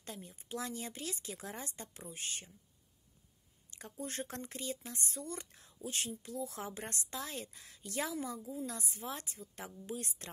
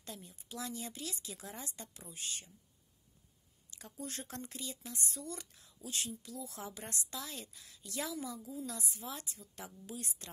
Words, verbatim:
В плане обрезки гораздо проще. Какой же конкретно сорт очень плохо обрастает, я могу назвать вот так быстро